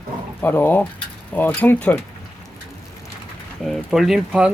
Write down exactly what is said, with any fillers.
바로 어, 형철 에, 돌림판